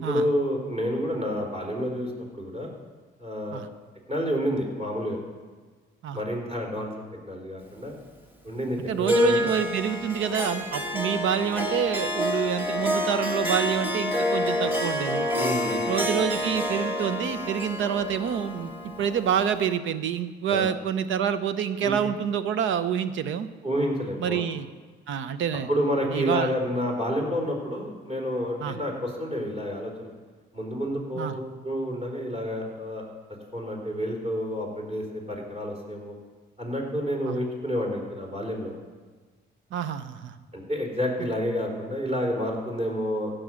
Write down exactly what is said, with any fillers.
ఇప్పుడు ఆ! నేను గూడా నా బాల్యంలో జూసినప్పుడు గూడా ఆహ్, ఆ! టెక్నాలజీ ఉండింది మామూలుగా. ఆ! మరింత అడ్వాన్స్‌డ్ టెక్నాలజీ గాకుండా ఉండింది అంటే రోజు టెక్నాలజీ. రోజుకి మరి పెరుగుతుంది గదా! అన్ అప్ మీ బాల్యం అంటే ఇప్పుడు ఇంతకు ముందు తరంలో బాల్యం అంటే ఇంకా కొంచెం తక్కువుండేది. హ్మ్. హ్మ్. రోజు రోజుకి పెరుగుతోంది. పెరిగిన తర్వాతేమో ఇప్పుడైతే బాగా పెరిగిపోయింది. ఇంకా ఆ! కొన్ని తరాలు పోతే ఇంకెలా హ్మ్. ఉంటుందో కూడా ఊహించలేం. ఊహించలేం. మరి అవును. ఆ! అంటే అప్పుడు మనకి ఇవా ఇలాగ నా బాల్యంలో ఉన్నప్పుడు నేను అంటే ఆ! నాకొస్తుండేవి ఇలాగ ఆలోచనలు. ముందు ముందు ఆ! పోతూ ఉండగా ఇలాగ ఆహ్, టచ్ ఫోన్ అంటే వేలితో ఆపరేట్ చేసే పరికరాలొస్తాయేమో అన్నట్టు నేను ఆ! ఊహించుకునేవాడిని నా బాల్యంలో. ఆహాహాహా! అంటే ఎగ్జాక్ట్ అన్ ఇలాగే గాకుండా ఇలాగ మారుతుందేమో